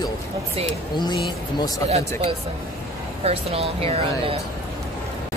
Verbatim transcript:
Let's see. Only the most authentic. Up close and personal here right. on the